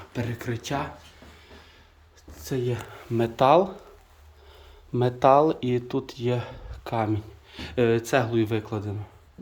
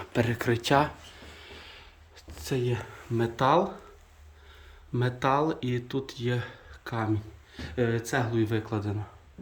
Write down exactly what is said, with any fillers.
перекриття. Це є метал. Метал і тут є камінь. Цеглою викладено.